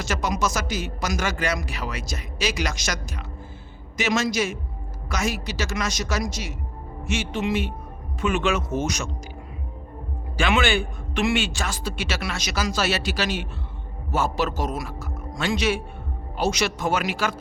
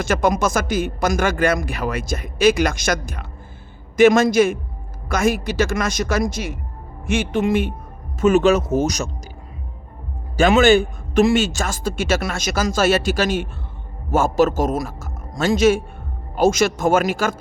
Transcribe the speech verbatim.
पंपासाठी पंधरा ग्रॅम घ्यावायचे आहे. एक लक्षात घ्या, ते म्हणजे काही कीटकनाशकांची ही तुम्ही फुलगळ होऊ शकते. त्यामुळे तुम्ही जास्त कीटकनाशकांचा या ठिकाणी वापर करू नका. म्हणजे औषध फवारणी करता